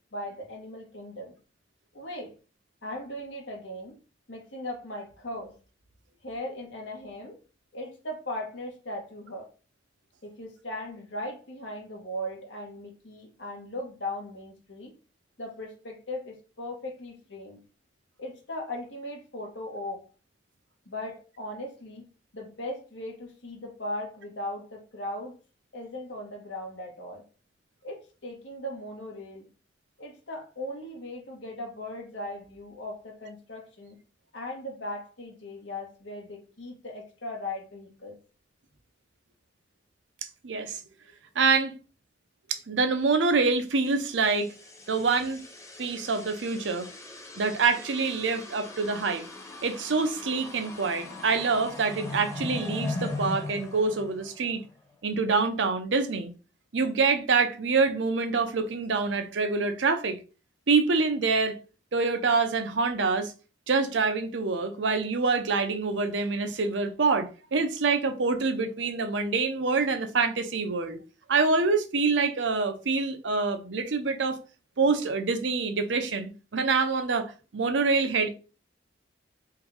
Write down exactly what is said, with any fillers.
by the animal kingdom. Wait, I'm doing it again, mixing up my coast. Here in Anaheim, it's the partner statue hub. If you stand right behind the Walt and Mickey and look down Main Street, the perspective is perfectly framed. It's the ultimate photo op. But honestly, the best way to see the park without the crowds isn't on the ground at all. It's taking the monorail. It's the only way to get a bird's eye view of the construction and the backstage areas where they keep the extra ride vehicles. Yes. And the monorail feels like the one piece of the future that actually lived up to the hype. It's so sleek and quiet. I love that it actually leaves the park and goes over the street into downtown Disney. You get that weird moment of looking down at regular traffic. People in their Toyotas and Hondas just driving to work while you are gliding over them in a silver pod. It's like a portal between the mundane world and the fantasy world. I always feel like uh, feel a little bit of post Disney depression when I'm on the monorail head